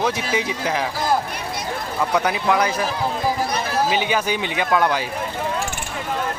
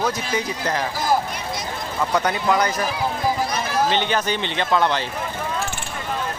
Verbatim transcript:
वो जितते ही जितता है। अब पता नहीं पाला इसे मिल गया, सही मिल गया पाला भाई।